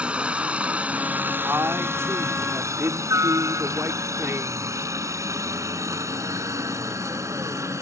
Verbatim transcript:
I too have been through the White Plains.